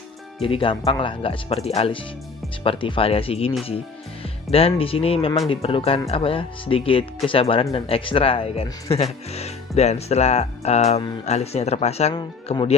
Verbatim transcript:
Jadi gampang lah, nggak seperti alis seperti variasi gini sih. Dan di sini memang diperlukan apa ya, sedikit kesabaran dan ekstra ya kan. Dan setelah um, alisnya terpasang, kemudian